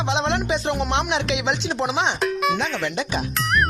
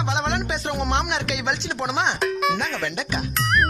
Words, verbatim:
வளவளன்னு பேசுற உங்க மாமனார் கை வலிச்சுட்டு போனோமா? என்னங்க வெண்டக்கா?